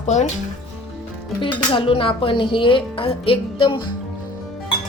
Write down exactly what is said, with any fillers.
पण पीठ घालून आपण हे एकदम